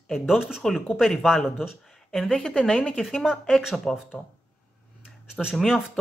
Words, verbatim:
εντός του σχολικού περιβάλλοντος ενδέχεται να είναι και θύμα έξω από αυτό. Στο σημείο αυτό